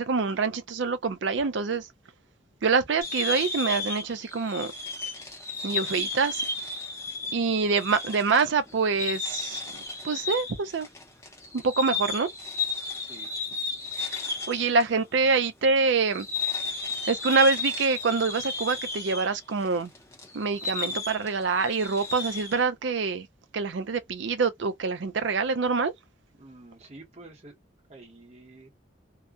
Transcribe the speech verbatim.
como un ranchito solo con playa, entonces yo las playas que he ido ahí se me han hecho así como medio feitas. Y de, ma de masa, pues, pues eh, o sea, un poco mejor, ¿no? Sí. Oye, y la gente ahí te... Es que una vez vi que cuando ibas a Cuba que te llevaras como medicamento para regalar y ropa, o sea, ¿sí es verdad que, que la gente te pide o, o que la gente regala? ¿Es normal? Mm, sí, pues ahí